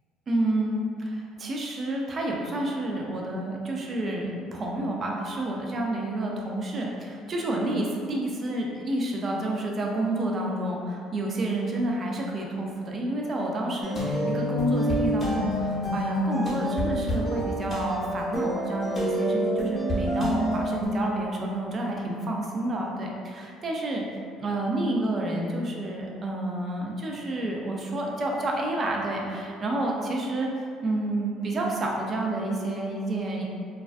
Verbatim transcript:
嗯，其实他也不算是我的就是朋友吧，是我的这样的一个同事。就是我那一次第一次意识到，就是在工作当中，有些人真的还是可以托付的。因为在我当时一个工作经历当中，哎呀，更多的真的是会比较烦恼的这样的一些事情，就是每当我把事情交到别人手里，我真的还挺不放心的，对。但是，呃，另一个人就是，呃，就是我说叫叫 A 吧，对。然后其实，嗯，比较小的这样的一些一件